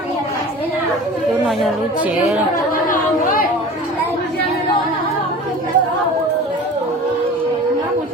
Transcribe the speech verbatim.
Itu nanya lucu.